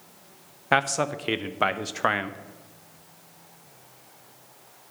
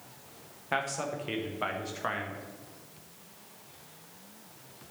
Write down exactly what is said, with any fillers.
half suffocated by his triumph.